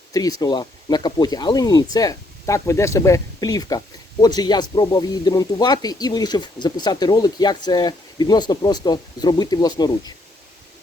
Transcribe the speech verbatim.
тріснула на капоті. Але ні, це так веде себе плівка. Отже, я спробував її демонтувати і вирішив записати ролик, як це відносно просто зробити власноруч.